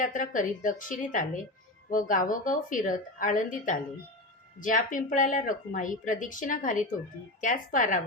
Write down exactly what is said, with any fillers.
यात्रा करीत दक्षिणेत आले व गावोगाव फिरत आळंदीत आले. ज्या पिंपळाला रखुमाई प्रदक्षिणा घालीत होती त्याच पारावर